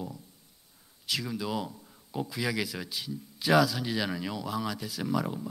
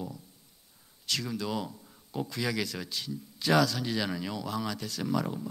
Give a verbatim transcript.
지금도 꼭 구약에서 진짜 선지자는요 왕한테 쓴 말하고